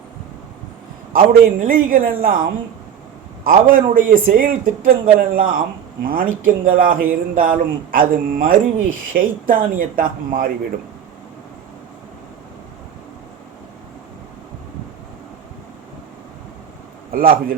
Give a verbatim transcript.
அவருடைய நிலைகள் எல்லாம், அவனுடைய செயல் திட்டங்கள் எல்லாம் மாணிக்கங்களாக இருந்தாலும் அது மருவி ஷைத்தானியத்தாக மாறிவிடும். அல்லாஹ்